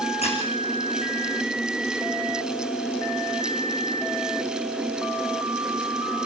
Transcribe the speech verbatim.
(no speech)